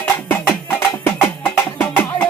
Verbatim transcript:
(no speech)